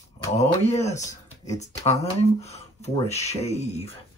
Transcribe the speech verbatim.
Oh yes, it's time for a shave.